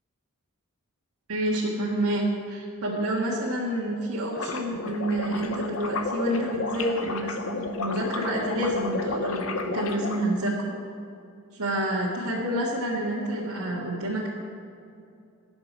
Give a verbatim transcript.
ماشي فهماك. طب لو مثلا في اوبشن ان انت دلوقتي وانت بتذاكر مثلا، المذاكرة بقى دي لازم انت اوريدي الكتاب لازم هتذاكره، فتحب مثلا ان انت يبقى قدامك